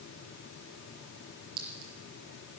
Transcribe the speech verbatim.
(no speech)